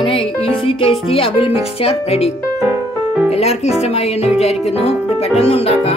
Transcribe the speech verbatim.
Easy tasty അവിൽ mixture ready. എല്ലാവർക്കും ഇഷ്ടമായി എന്ന് വിചാരിക്കുന്നു. ഇത് പെട്ടെന്ന് ഉണ്ടാക്കാം.